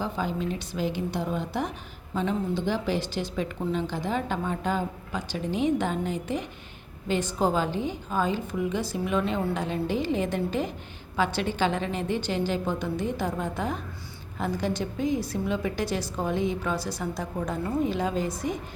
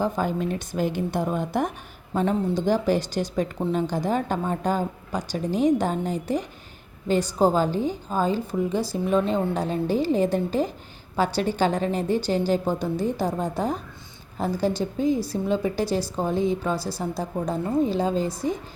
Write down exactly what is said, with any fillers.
Five minutes వేగిన తర్వాత మనం ముందుగా పేస్ట్ చేసి పెట్టుకున్నాం కదా టమాటా పచ్చడిని, దాన్ని అయితే వేసుకోవాలి. ఆయిల్ ఫుల్గా సిమ్లోనే ఉండాలండి, లేదంటే పచ్చడి కలర్ అనేది చేంజ్ అయిపోతుంది తర్వాత. అందుకని చెప్పి సిమ్లో పెట్టే చేసుకోవాలి ఈ ప్రాసెస్ అంతా కూడాను. ఇలా వేసి